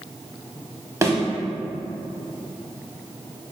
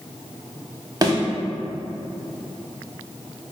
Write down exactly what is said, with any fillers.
(no speech)